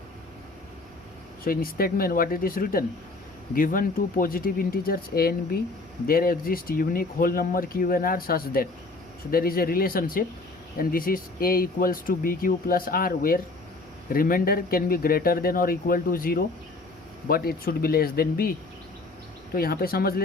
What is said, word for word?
So in statement what it is written, given two positive integers a and b, there exist unique whole number q and r such that, so there is a relationship and this is a equals to bq plus r, where remainder can be greater than or equal to zero but it should be less than b. तो यहाँ पे समझ ले